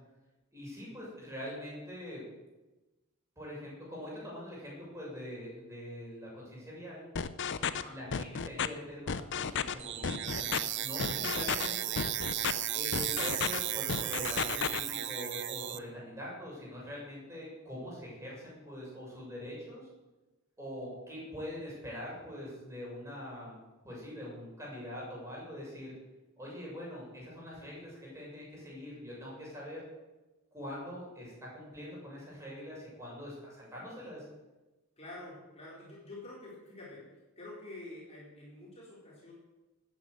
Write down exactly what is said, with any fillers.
Y sí, pues, realmente, por ejemplo, como ahorita tomando el ejemplo, pues, de de la conciencia vial, la gente ahí del tema, como comentas, no necesariamente, eh, puede ser por sobre algún político o sobre el candidato, sino es realmente cómo se ejercen, pues, o sus derechos, o qué pueden esperar, pues, de una, pues sí, de un candidato o algo, decir: "Oye, bueno, estas son las reglas que él también tiene que seguir, yo tengo que saber cuándo está cumpliendo con esas reglas y cuándo está saltándoselas". Claro, claro. Yo yo creo que, fíjate, creo que en en muchas ocasiones